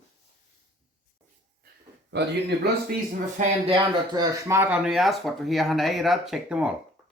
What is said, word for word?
Wat jullie bloedspiezen we fijn down dat uh, smart aan nu is wat we hier gaan eten, check them all.